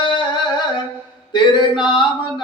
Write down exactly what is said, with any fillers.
ਤੇਰੇ ਨਾਮ